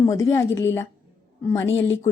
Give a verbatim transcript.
ಮದುವೆ ಆಗಿರಲಿಲ್ಲ. ಮನೆಯಲ್ಲಿ